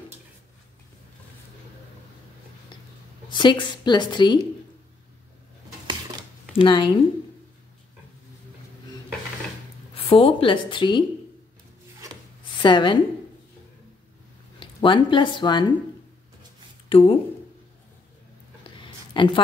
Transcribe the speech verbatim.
six plus three, nine. four plus three, seven. one plus one, two. And five